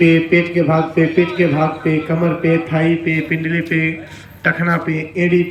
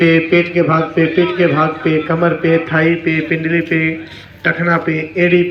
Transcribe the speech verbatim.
पे, पेट के भाग पे, पेट के भाग पे, कमर पे, थाई पे, पिंडली पे, टखना पे, एड़ी